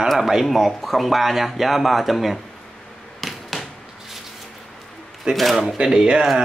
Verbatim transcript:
Đó là bảy một không ba nha, giá ba trăm ngàn. Tiếp theo là một cái đĩa